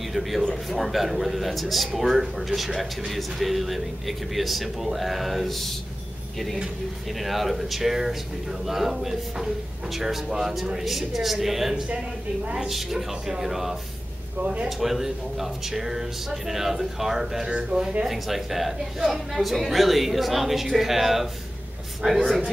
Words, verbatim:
you to be able to perform better, whether that's in sport or just your activities of daily living. It could be as simple as getting in and out of a chair. So we do a lot with chair squats or a sit to stand, which can help you get off the toilet, off chairs, in and out of the car better, things like that. So really, as long as you have a floor